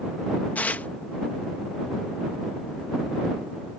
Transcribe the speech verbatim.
(no speech)